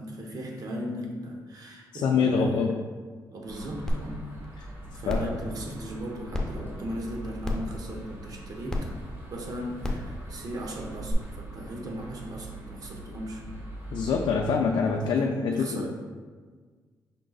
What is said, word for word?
في في احتمال إن ال السهم يضغط آه. آه بالضبط آه. فأنا فعلًا. أنت ما خسرتش برضه لحد لو القيمة نزلت هتلاقيها خسرت أنت اشتريت مثلًا say عشرة أسهم فأنت هيفضل معاك عشرة أسهم أنت ما خسرتهمش. بالضبط أنا فاهمك، أنا باتكلم في حتة تخسر